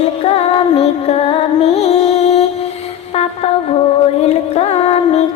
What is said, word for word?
कमी कमी पाप होईल कमी